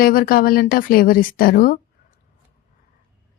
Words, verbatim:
Flavour కావాలంటే ఆ flavour ఇస్తారు.